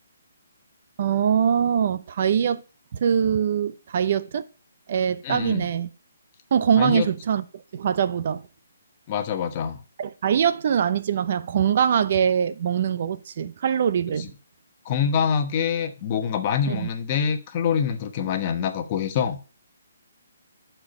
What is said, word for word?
어 다이어트 다이어트에 음, 딱이네. 그럼 건강에 다이어트, 좋잖아, 역시 과자보다. 맞아, 맞아. 다이어트는 아니지만 그냥 건강하게 먹는 거, 그치? 칼로리를. 그치. 건강하게 뭔가 많이 응. 먹는데 칼로리는 그렇게 많이 안 나가고 해서